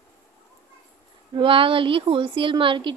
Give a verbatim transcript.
Noagali wholesale market